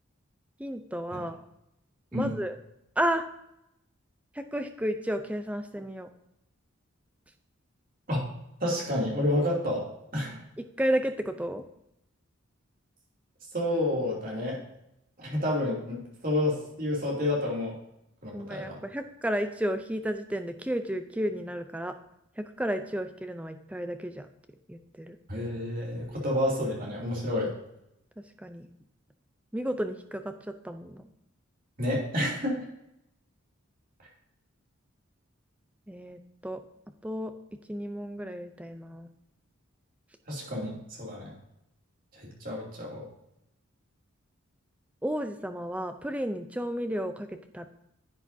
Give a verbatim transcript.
ヒントは、まず、うん、あひゃくひくいちを計算してみよあ、確かに、俺分かった。う。いっかいだけってこと？そうだね。多分、そういう想定だと思う。この答えは。やっぱひゃくからいちを引いた時点できゅうじゅうきゅうになるから、ひゃくからいちを引けるのはいっかいだけじゃんって言ってる。へえ、言葉遊びだね。面白い。確かに。見事に引っかかっちゃったもんな。ね。えーっと、あといち、に問ぐらいやりたいな。確かに、そうだね。じゃあ、いっちゃおう、いっちゃおう。王子様はプリンに調味料をかけてた